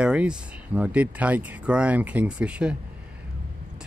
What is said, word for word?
berries, and I did take Graham Kingfisher